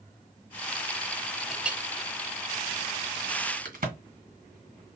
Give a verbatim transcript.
(no speech)